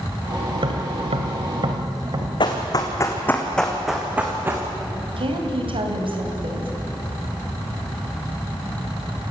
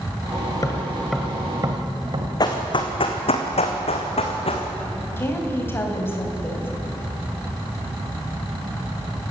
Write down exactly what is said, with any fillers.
Can't you tell yourself this?